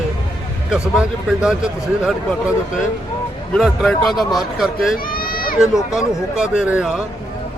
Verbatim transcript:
ਕਸਬਿਆਂ 'ਚ ਪਿੰਡਾਂ 'ਚ ਤਹਿਸੀਲ ਹੈਡਕੁਆਟਰਾਂ ਦੇ ਉੱਤੇ ਜਿਹੜਾ ਟਰੈਕਟਰਾਂ ਦਾ ਮਾਰਚ ਕਰਕੇ ਇਹ ਲੋਕਾਂ ਨੂੰ ਹੋਕਾ ਦੇ ਰਹੇ ਆ